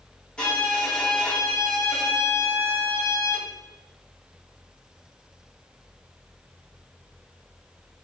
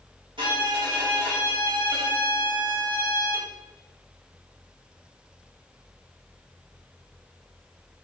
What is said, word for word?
(no speech)